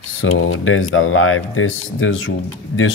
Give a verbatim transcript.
So there's the live. This this will this